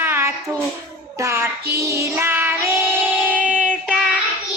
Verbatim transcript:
હાથું ટાંકી લાવે